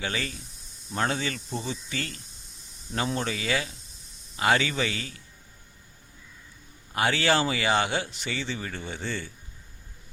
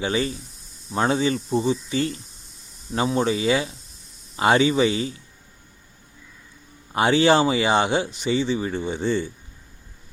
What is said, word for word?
களை மனதில் புகுத்தி நம்முடைய அறிவை அறியாமையாக செய்துவிடுவது.